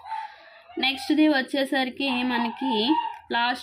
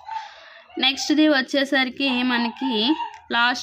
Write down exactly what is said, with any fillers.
నెక్స్ట్ది వచ్చేసరికి మనకి లాస్ట్